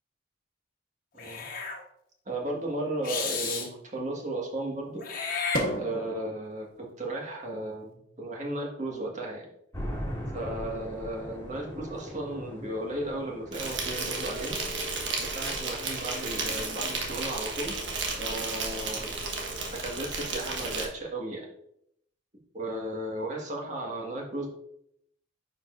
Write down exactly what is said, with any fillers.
انا برضو مره يعني كنت في الاقصر واسوان برضو. آه كنت رايح آه كنا رايحين نايل كروز وقتها يعني. فالنايل كروز اصلا بيبقى قليل قوي لما تلاقي مصريين برضو عليه، بس احنا كنا رايحين بعد ال- بعد الكورونا على طول. ف- فكان لسه السياحه ما رجعتش قوي يعني. و- وهي الصراحه نايل كروز